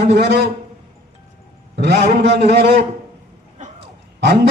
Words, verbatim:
గారు రాహుల్ గాంధీ గారు అందరూ